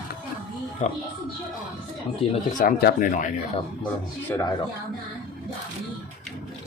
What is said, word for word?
ครับบางทีเราจะสามจับหน่อยๆเนี่ยครับไม่ต้องเสียดายหรอก